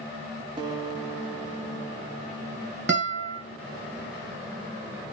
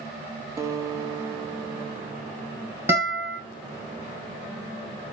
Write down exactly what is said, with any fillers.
(no speech)